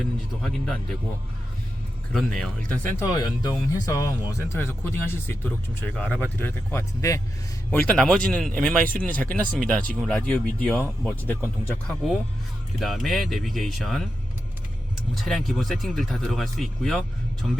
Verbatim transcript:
됐는지도 확인도 안 되고 그렇네요. 일단 센터 연동해서 뭐 센터에서 코딩 하실 수 있도록 좀 저희가 알아봐 드려야 될 것 같은데, 뭐 일단 나머지는 엠엠아이 수리는 잘 끝났습니다. 지금 라디오 미디어 뭐 어찌됐건 동작하고, 그 다음에 내비게이션, 뭐 차량 기본 세팅들 다 들어갈 수 있고요. 정비